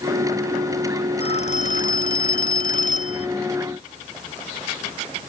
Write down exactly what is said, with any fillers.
(no speech)